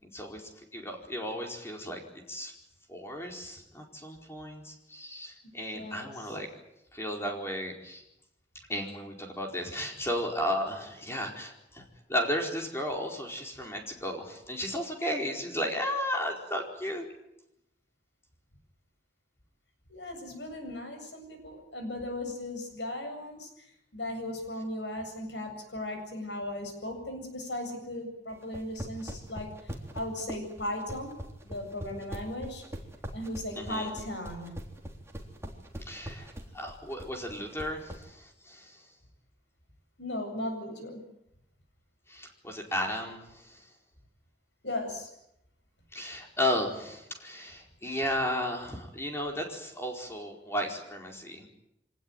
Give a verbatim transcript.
It's always it, it always feels like it's forced at some points, and I don't want to Yes. like feel that way. And when we talk about this, so uh, yeah, now there's this girl also. She's from Mexico, and she's also gay. She's like ah, so cute. Yes, it's really nice. Some people, uh, but there was this guy once that he was from U S and kept correcting how I spoke things. Besides, he could properly understand, like I would say Python, the programming language, and he would say Hmm. Python. Uh, wa- was it Luther? No, not Luther. Was it Adam? Yes. Oh, yeah. You know that's also white supremacy.